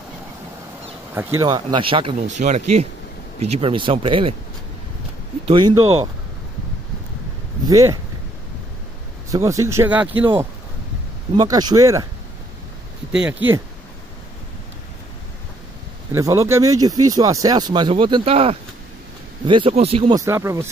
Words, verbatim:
Aqui na, na chácara de um senhor aqui. Pedi permissão pra ele. E tô indo ver se eu consigo chegar aqui no numa cachoeira que tem aqui. Ele falou que é meio difícil o acesso, mas eu vou tentar ver se eu consigo mostrar pra vocês.